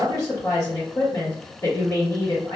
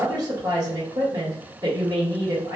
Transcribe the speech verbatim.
other supplies and equipment that you may need